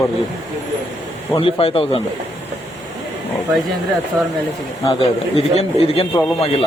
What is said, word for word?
Only five thousand five G ಅಂದರೆ ಹತ್ತು ಸಾವಿರ ಮೇಲೆ ಸಿಗುತ್ತೆ. ಅದೇ ಅದೇ ಇದಕ್ಕೇನು ಇದಕ್ಕೇನು ಪ್ರಾಬ್ಲಮ್ ಆಗಿಲ್ಲ.